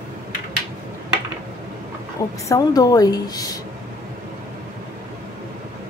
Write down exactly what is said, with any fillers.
Opção dois.